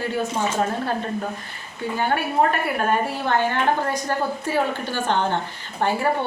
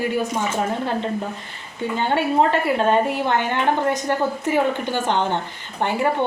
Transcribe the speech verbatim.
Videos മാത്രമാണ് കണ്ടിട്ടുണ്ടോ. പിന്നെ ഞങ്ങളുടെ ഇങ്ങോട്ടൊക്കെ ഉണ്ട്, അതായത് ഈ വയനാടൻ പ്രദേശത്തൊക്കെ ഒത്തിരി ഉള്ള കിട്ടുന്ന സാധനമാണ്. ഭയങ്കര